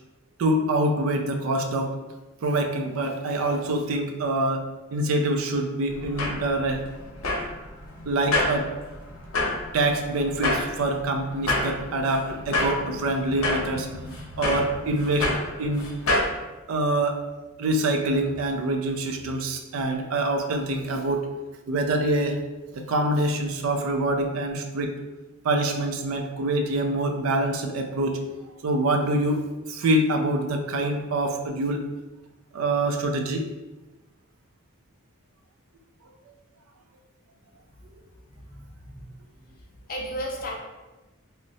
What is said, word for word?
to outweigh the cost of provoking. But I also think uh, incentives should be indirect, like a tax benefits for companies that adapt eco-friendly methods or invest in uh, recycling and reduce systems. And I often think about whether a the combinations of rewarding and strict punishments might create a more balanced approach. So, what do you feel about the kind of dual uh, strategy? A dual